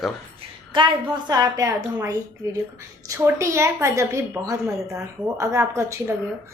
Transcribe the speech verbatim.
Guys बहुत सारा प्यार दो हमारी वीडियो को, छोटी है पर जब भी बहुत मजेदार हो। अगर आपको अच्छी लगे हो